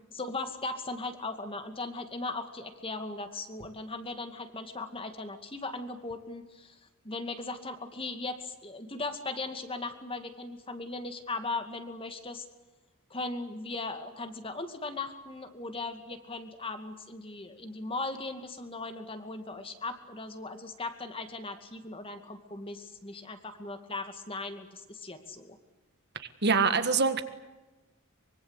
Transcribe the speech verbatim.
sowas gab's dann halt auch immer und dann halt immer auch die Erklärung dazu. Und dann haben wir dann halt manchmal auch eine Alternative angeboten, wenn wir gesagt haben, okay, jetzt, du darfst bei der nicht übernachten, weil wir kennen die Familie nicht, aber wenn du möchtest, können wir, kann sie bei uns übernachten oder ihr könnt abends in die, in die Mall gehen bis um neun und dann holen wir euch ab oder so. Also es gab dann Alternativen oder einen Kompromiss, nicht einfach nur klares Nein und das ist jetzt so. Ja, also so ein